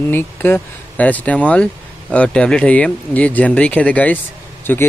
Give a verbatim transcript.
निक paracetamol tablet है। ये ये जेनरिक है गाइस, जो कि